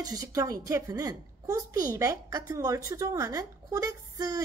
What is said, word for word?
주식형 이티에프는 코스피 이백 같은 걸 추종하는 코덱스